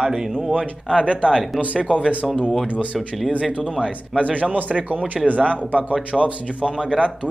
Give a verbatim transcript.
aí no Word. Ah, detalhe, não sei qual versão do Word você utiliza e tudo mais, mas eu já mostrei como utilizar o pacote Office de forma gratuita